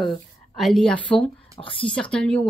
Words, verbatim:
euh, aller à fond. Alors si certains lions